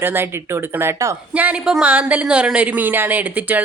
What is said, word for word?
ഓരോന്നായിട്ട് ഇട്ട് കൊടുക്കണം കേട്ടോ. ഞാനിപ്പോൾ മാന്തൽ എന്ന് പറയുന്ന ഒരു മീനാണ് എടുത്തിട്ടുള്ളത്.